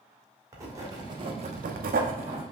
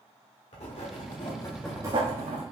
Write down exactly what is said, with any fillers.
(no speech)